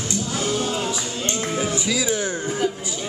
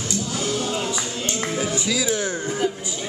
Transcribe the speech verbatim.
A cheater.